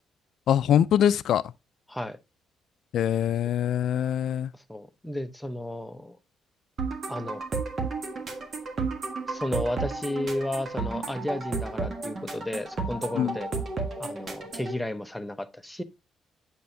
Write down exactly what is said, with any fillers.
あ、本当ですか？はい。へえ。そう。で、その、あの、その私はそのアジア人だからっていうことで、そこのところで、あの、毛嫌いもされなかったし、